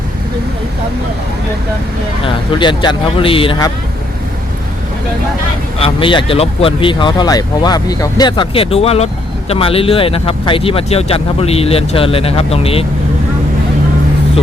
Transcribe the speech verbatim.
อ่าทุเรียนจันทบุรีนะครับอ่าไม่อยากจะรบกวนพี่เขาเท่าไหร่เพราะว่าพี่เขาเนี่ยสังเกตดูว่ารถจะมาเรื่อยๆนะครับใครที่มาเที่ยวจันทบุรีเรียนเชิญเลยนะครับตรงนี้